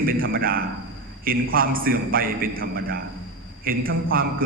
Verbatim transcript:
เป็นธรรมดาเห็นความเสื่อมไปเป็นธรรมดาเห็นทั้งความ